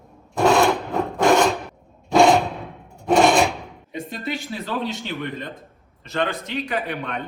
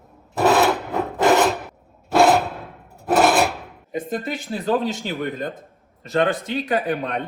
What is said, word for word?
Естетичний зовнішній вигляд, жаростійка емаль,